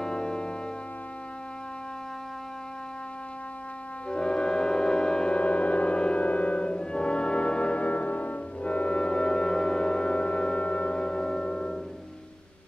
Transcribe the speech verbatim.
(no speech)